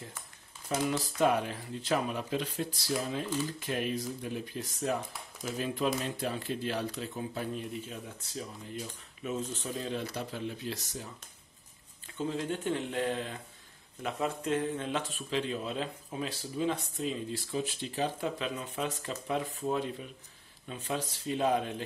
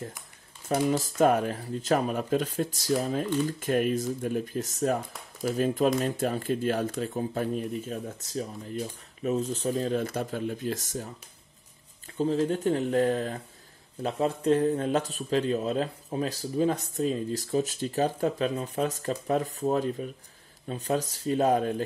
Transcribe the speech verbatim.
fanno stare, diciamo, alla perfezione il case delle P S A o eventualmente anche di altre compagnie di gradazione. Io lo uso solo in realtà per le P S A. Come vedete nelle, nella parte, nel lato superiore ho messo due nastrini di scotch di carta per non far scappare fuori, per non far sfilare le